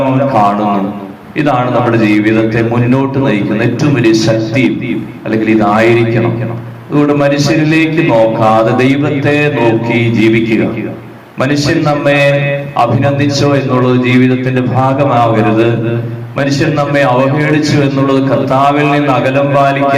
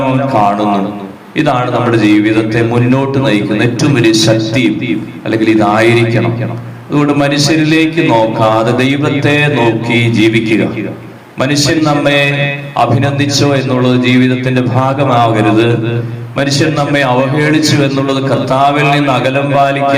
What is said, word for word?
അവൻ കാണുന്നു. ഇതാണ് നമ്മുടെ ജീവിതത്തെ മുന്നോട്ട് നയിക്കുന്ന ഏറ്റവും വലിയ ശക്തി, അല്ലെങ്കിൽ ഇതായിരിക്കണം. അതുകൊണ്ട് മനുഷ്യരിലേക്ക് നോക്കാതെ ദൈവത്തെ നോക്കി ജീവിക്കുക. മനുഷ്യൻ നമ്മെ അഭിനന്ദിച്ചോ എന്നുള്ളത് ജീവിതത്തിന്റെ ഭാഗമാകരുത്. മനുഷ്യൻ നമ്മെ അവഹേളിച്ചു എന്നുള്ളത് കർത്താവിൽ നിന്ന് അകലം പാലിക്കാൻ